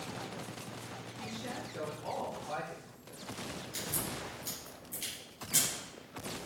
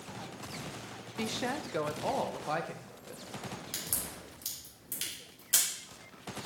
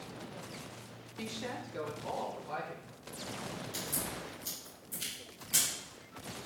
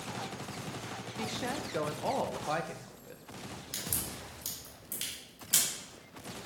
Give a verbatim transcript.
He shan't go at all if I can.